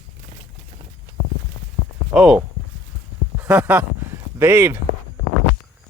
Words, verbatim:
Oh, they've